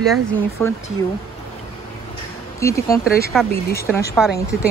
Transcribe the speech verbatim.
Colherzinho infantil. Kit com três cabides transparente. Tem